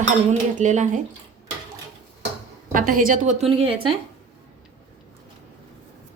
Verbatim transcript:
हलवून घेतलेला आहे. आता ह्याच्यात ओतून घ्यायचं आहे.